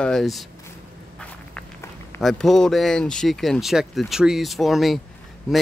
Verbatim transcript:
Guys, I pulled in, she can check the trees for me.